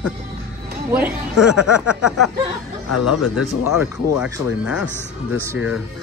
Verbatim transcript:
What? I love it. There's a lot of cool, actually, masks this year.